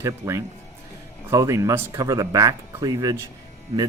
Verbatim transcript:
hip length. Clothing must cover the back, cleavage,